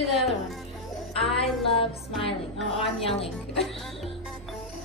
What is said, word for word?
The other one. I love smiling. Oh, I'm yelling.